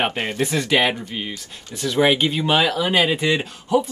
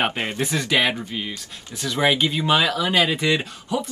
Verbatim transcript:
out there. This is Dad Reviews. This is where I give you my unedited, hopefully